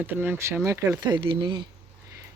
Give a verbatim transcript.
ಹತ್ರ ನಾನು ಕ್ಷಮೆ ಕೇಳ್ತಾ ಇದ್ದೀನಿ.